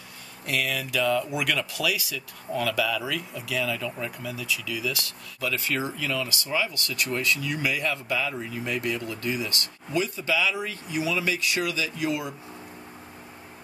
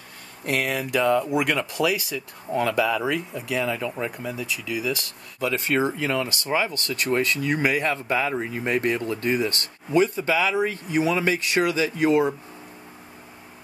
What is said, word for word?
and uh, we're going to place it on a battery. Again, I don't recommend that you do this, but if you're, you know, in a survival situation, you may have a battery and you may be able to do this. With the battery, you want to make sure that your